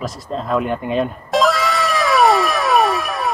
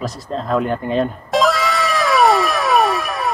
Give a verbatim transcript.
Proses na huli natin ngayon.